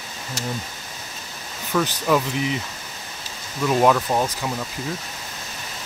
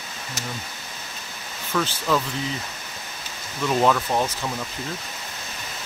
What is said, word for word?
Um, first of the little waterfalls coming up here.